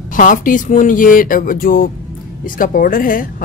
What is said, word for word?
half tea spoon ये जो इसका पाउडर है